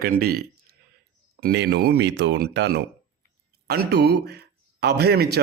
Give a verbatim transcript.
ఎక్కండి, నేను మీతో ఉంటాను అంటూ అభయమిచ్చారు.